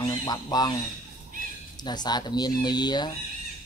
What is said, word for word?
bát băng đại sa tầm miên mía